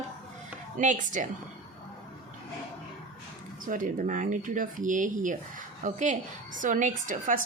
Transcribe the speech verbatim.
Next, sorry, the magnitude of A here. Okay, so next, first